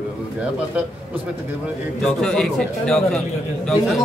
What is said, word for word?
गया, उसमें तकरीबन एक डॉक्टर एक डॉक्टर